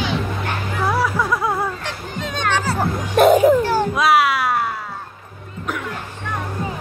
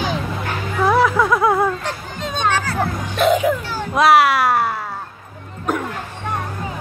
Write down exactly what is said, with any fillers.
Wah.